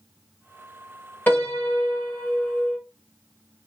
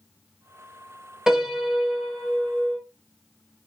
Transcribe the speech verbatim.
(no speech)